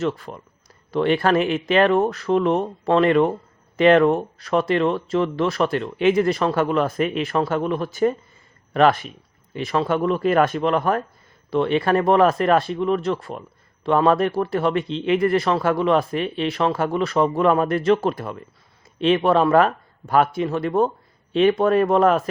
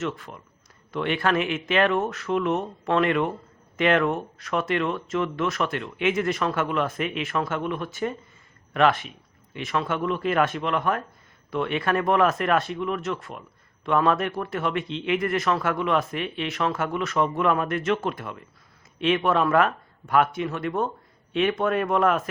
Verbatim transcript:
যোগফল। তো এখানে এই তেরো, ষোলো, পনেরো, তেরো, সতেরো, চোদ্দো, সতেরো এই যে যে সংখ্যাগুলো আছে এই সংখ্যাগুলো হচ্ছে রাশি। এই সংখ্যাগুলোকে রাশি বলা হয়। তো এখানে বলা আছে রাশিগুলোর যোগফল। তো আমাদের করতে হবে কি, এই যে যে সংখ্যাগুলো আছে এই সংখ্যাগুলো সবগুলো আমাদের যোগ করতে হবে। এরপর আমরা ভাগ চিহ্ন দেব। এরপরে বলা আছে